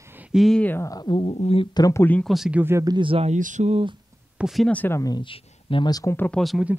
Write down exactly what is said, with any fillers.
E a, o, o trampolim conseguiu viabilizar isso financeiramente, né? Mas com um propósito muito